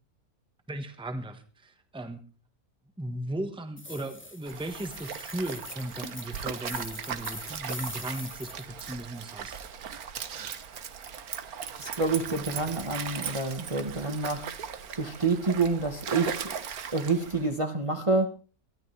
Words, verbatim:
Wenn ich fragen darf, ähm, woran oder w welches Gefühl kommt dann in dir vor, wenn du wenn du diesen Drang fürs Perfektionismus hast? Das ist, glaube ich, der Drang an oder der Drang nach Bestätigung, dass ich richtige Sachen mache